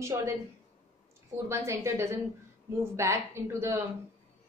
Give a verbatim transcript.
sure that food once entered doesn't move back into the